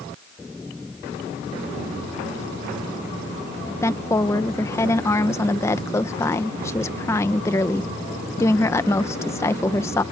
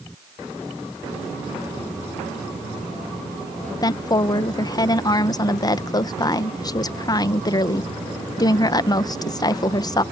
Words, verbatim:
Bent forward with her head and arms on a bed close by, she was crying bitterly, doing her utmost to stifle her sobs.